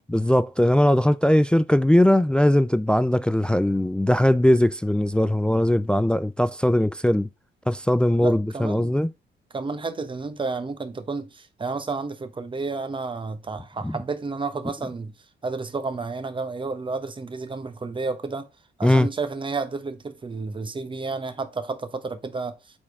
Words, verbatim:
بالظبط، انما لو دخلت اي شركه كبيره لازم تبقى عندك ال... ال- ده حاجات بيزكس بالنسبه لهم، هو لازم يبقى عندك بتعرف تستخدم اكسل، بتعرف تستخدم لا وورد، فاهم كمان، قصدي؟ كمان حتة إن أنت ممكن تكون، يعني مثلا عندي في الكلية أنا تع- حبيت إن أنا آخد مثلا أدرس لغة معينة جنب، يقول- أدرس إنجليزي جنب الكلية وكده، عشان امم. شايف إن هي هتضيف لي كتير في ال في السي في. يعني حتى خدت فترة كده